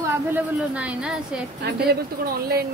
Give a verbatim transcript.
available नाही ना से अवेलेबल तो कोण ऑनलाइन